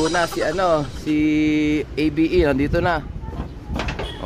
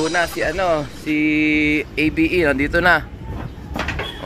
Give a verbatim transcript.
Una si ano, si A B E nandito na.